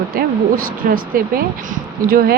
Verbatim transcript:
होते हैं वो उस रास्ते पे जो है